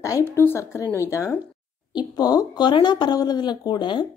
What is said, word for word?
Type two சர்க்கரை நோய் தான். இப்போது கொரோனா பரவுறதுல கூட